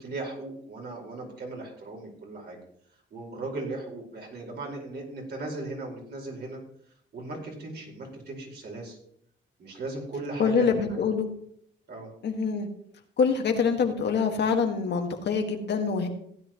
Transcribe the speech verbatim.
ليها حقوق وأنا وأنا بكامل احترامي وكل حاجة، والراجل ليه حقوق، إحنا يا جماعة ن ن نتنازل هنا ونتنازل هنا والمركب تمشي، المركب تمشي بسلاسة، مش لازم كل كل اللي حاجة. بتقوله آه. اهم. كل الحاجات اللي أنت بتقولها فعلًا منطقية جدًا وه